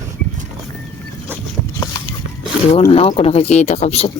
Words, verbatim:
Yun, ako kung nakikita kabsat.